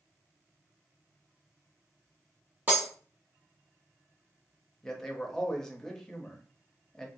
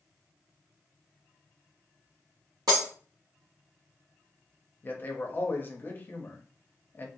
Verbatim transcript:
Yet they were always in good humor, and